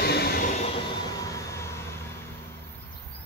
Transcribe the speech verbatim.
(no speech)